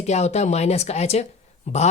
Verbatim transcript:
क्या होता है, माइनस का एच